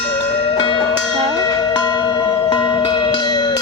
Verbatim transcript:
(no speech)